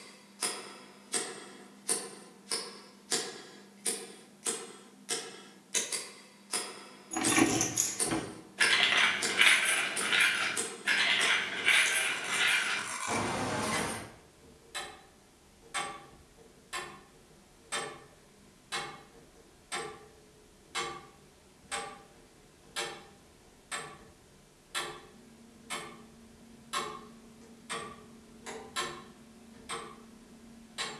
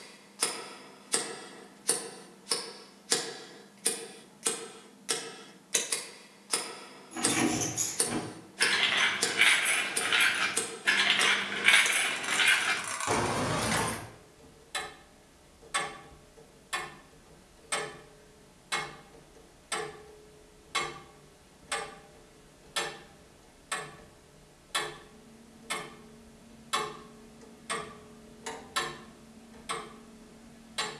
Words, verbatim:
(no speech)